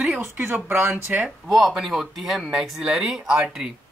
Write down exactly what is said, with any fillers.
उसकी जो ब्रांच है वो अपनी होती है मैक्सिलरी आर्टरी।